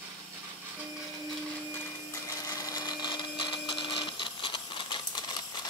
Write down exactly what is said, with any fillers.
(no speech)